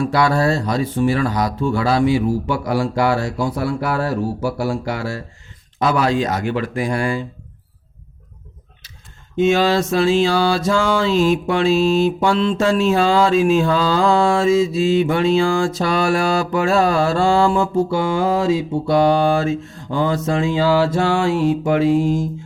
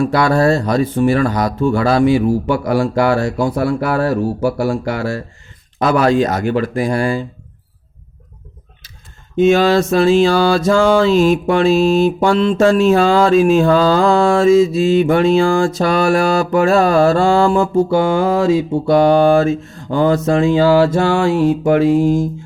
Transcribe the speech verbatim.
अलंकार है? हरि सुमिरन हाथू घड़ा में रूपक अलंकार है। कौन सा अलंकार है? रूपक अलंकार है। अब आइए आगे बढ़ते हैं। यासणिया झाई पड़ी पंथ निहारी निहारी जी भणिया छाला पड़ा राम पुकारी पुकारी। आसणिया झाई पड़ी